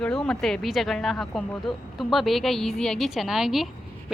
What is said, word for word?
ಗಳು ಮತ್ತು ಬೀಜಗಳನ್ನ ಹಾಕ್ಕೊಬೋದು. ತುಂಬ ಬೇಗ ಈಸಿಯಾಗಿ ಚೆನ್ನಾಗಿ